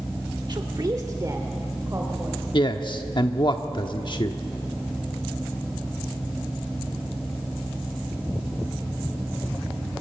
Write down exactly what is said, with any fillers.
She'll freeze to death, called Horace. Yes, and what doesn't shoot?